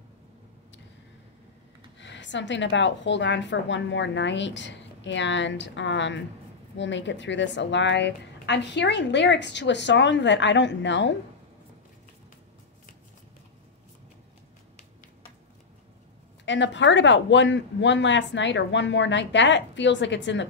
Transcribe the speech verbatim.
Something about hold on for one more night and um, we'll make it through this alive. I'm hearing lyrics to a song that I don't know. And the part about one one last night or one more night, that feels like it's in the